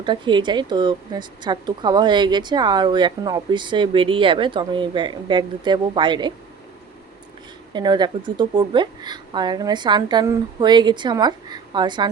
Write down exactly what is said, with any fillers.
ওটা খেয়ে যাই। তো ছাতু খাওয়া হয়ে গেছে আর ওই এখন অফিসে বেরিয়ে যাবে, তো আমি ব্যাগ দিতে যাবো বাইরে। এনে দেখো জুতো পরবে। আর এখানে স্নান টান হয়ে গেছে আমার, আর স্নান